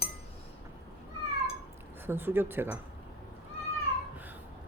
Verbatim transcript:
선수교체가